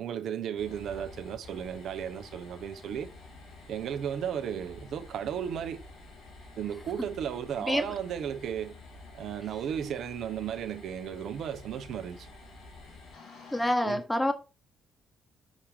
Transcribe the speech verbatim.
உங்களுக்கு தெரிஞ்ச வீடு இருந்தா ஏதாச்சும் இருந்தா சொல்லுங்க. காலியா இருந்தா சொல்லுங்க அப்படின்னு சொல்லி, எங்களுக்கு வந்து அவரு ஏதோ கடவுள் மாரி, இந்த கூட்டத்துல ஒருத்தர் அவரா பேர் வந்து எங்களுக்கு அ நான் உதவி செய்றேன்னு வந்த மாரி எனக்கு எங்களுக்கு ரொம்ப சந்தோஷமா இருந்துச்சு. இல்ல ம். பரவா